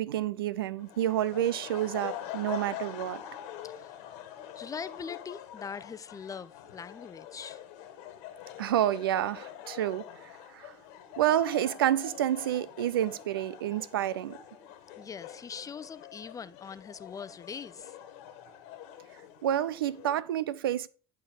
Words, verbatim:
we can give him. He always shows up no matter what. Reliability, that his love language. Oh, yeah, true. Well, his consistency is inspira- inspiring. Yes, he shows up even on his worst days. Well, he taught me to face